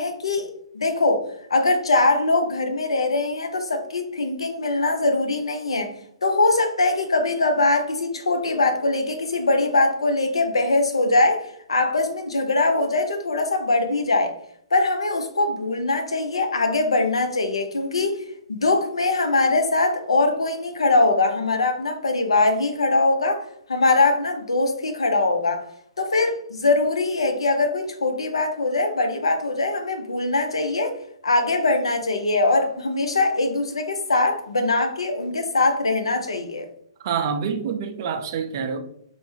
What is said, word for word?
है कि देखो, अगर चार लोग घर में रह रहे हैं तो सबकी थिंकिंग मिलना जरूरी नहीं है। तो हो सकता है कि कभी कभार किसी छोटी बात को लेके, किसी बड़ी बात को लेके बहस हो जाए, आपस में झगड़ा हो जाए जो थोड़ा सा बढ़ भी जाए, पर हमें उसको भूलना चाहिए, आगे बढ़ना चाहिए, क्योंकि दुख में हमारे साथ और कोई नहीं खड़ा होगा, हमारा अपना परिवार ही खड़ा होगा, हमारा अपना दोस्त ही खड़ा होगा। तो फिर जरूरी है कि अगर कोई छोटी बात हो जाए, बड़ी बात हो जाए, हमें भूलना चाहिए, आगे बढ़ना चाहिए और हमेशा एक दूसरे के साथ बना के उनके साथ रहना चाहिए। हाँ हाँ, बिल्कुल बिल्कुल, आप सही कह रहे हो।